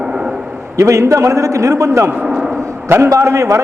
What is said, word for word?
இவை இந்த மனிதனுக்கு நிர்பந்தம். கண் பார்வை வர